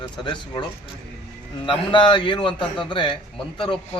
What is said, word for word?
ಸದಸ್ಯರುಗಳು ನಮ್ಮನ್ನ ಏನು ಅಂತಂತಂದರೆ ಮಂತ್ರ ಒಪ್ಕೊಂಡು